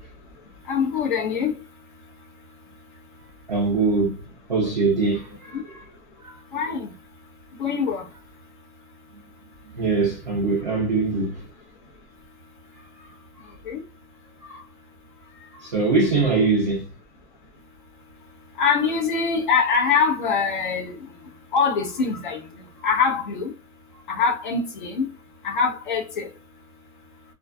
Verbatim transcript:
I'm good, and you? I'm good. How's your day? Fine. Going well. Yes, I'm good. I'm doing good. Okay. So, which name are you using? I'm using, I, I have uh, all the SIMs that you do. I have Blue, I have M T N, I have Airtel.